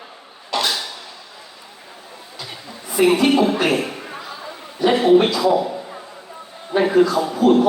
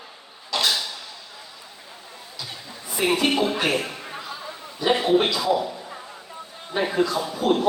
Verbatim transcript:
สิ่งที่กูเกลียดและกูไม่ชอบนั่นคือคำพูด